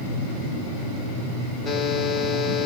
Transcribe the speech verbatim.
(no speech)